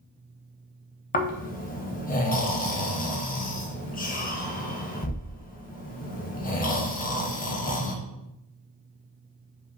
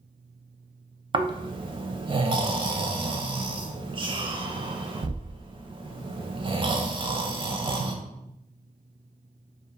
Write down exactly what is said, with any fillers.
(no speech)